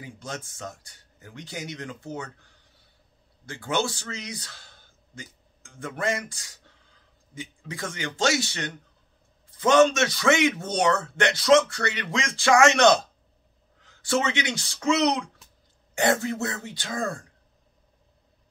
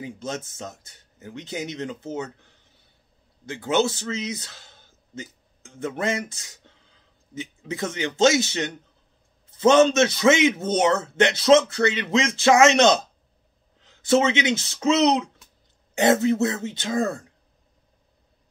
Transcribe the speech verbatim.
getting blood sucked, and we can't even afford the groceries, the the rent, the, because of the inflation from the trade war that Trump created with China. So we're getting screwed everywhere we turn.